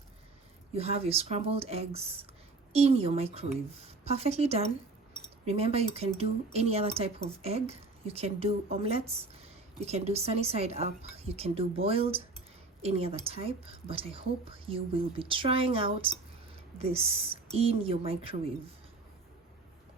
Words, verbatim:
You have your scrambled eggs in your microwave. Perfectly done. Remember, you can do any other type of egg. You can do omelets, you can do sunny side up, you can do boiled, any other type, but I hope you will be trying out this in your microwave.